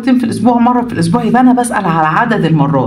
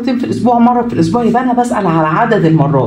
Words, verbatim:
في الاسبوع، مره في الاسبوع، يبقى انا بسال على عدد المرات.